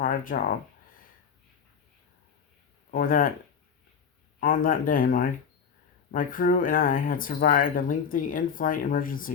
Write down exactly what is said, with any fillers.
hard job. Or that on that day, my, my crew and I had survived a lengthy in-flight emergency